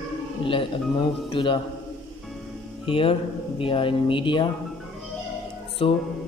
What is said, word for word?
Let's move to the here we are in media. So